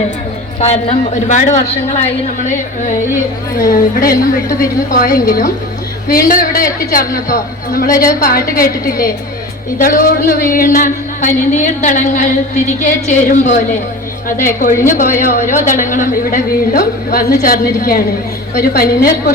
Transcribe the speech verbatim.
കാരണം ഒരുപാട് വർഷങ്ങളായി നമ്മൾ ഈ ഇവിടെയൊന്നും വിട്ടു പിരിഞ്ഞു പോയെങ്കിലും വീണ്ടും ഇവിടെ എത്തിച്ചേർന്നപ്പോൾ നമ്മളൊരു പാട്ട് കേട്ടിട്ടില്ലേ, ഇതളൂർന്നു വീണ പനിനീർദളങ്ങൾ തിരികെ ചേരും പോലെ. അതെ, കൊഴിഞ്ഞു പോയ ഓരോ ദളങ്ങളും ഇവിടെ വീണ്ടും വന്നു ചേർന്നിരിക്കുകയാണ്. ഒരു പനിനീർ